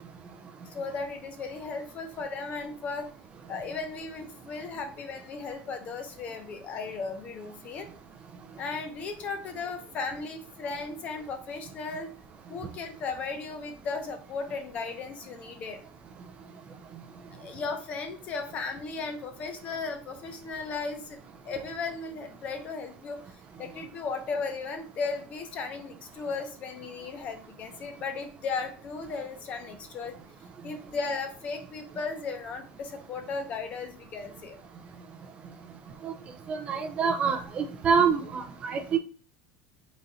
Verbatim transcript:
so that it is very helpful for them and for uh, even we will feel happy when we help others where we I uh, we do feel, and reach out to the family, friends, and professional who can provide you with the support and guidance you needed. Your friends, your family, and professional professionalized everyone will he- try to help you. Let it be whatever, even they'll be standing next to us when we need help. We can say, but if they are true, they will stand next to us. If they are fake people, they will not support or guide us. We can say. Okay, so neither uh, if the uh, I think